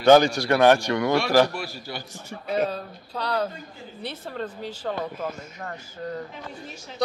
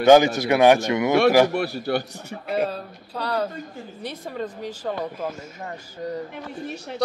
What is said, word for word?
Da li ćeš ga naći unutra? Pa nisam razmišljala o tome, znaš.